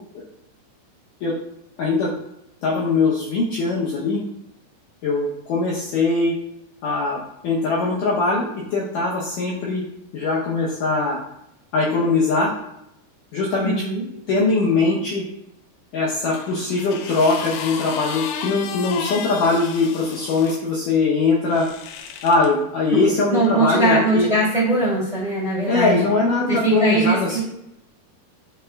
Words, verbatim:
eu ainda estava nos meus vinte anos ali, eu comecei a entrava no trabalho e tentava sempre já começar a economizar, justamente tendo em mente essa possível troca de um trabalho, que não, não são trabalhos de profissões que você entra, ah, aí esse é o meu não, trabalho. Não te, dá, não te dá segurança, né, na verdade. É, não é nada organizado assim.